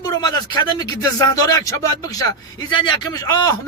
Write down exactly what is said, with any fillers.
برو ما از کدمی که دزداره یک شبات بکشه ایزن یکمش آه